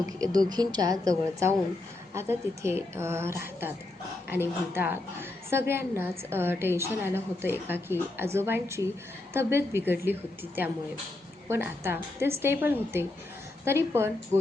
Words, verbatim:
दोघींच्या जवळ जाऊन आता तिथे राहतात आणि म्हणतात सगळ्यांनाच टेन्शन आलं होतं एकाकी आजोबांची तब्येत बिघडली होती त्यामुळे, पण आता ते स्टेबल होते. तरी पण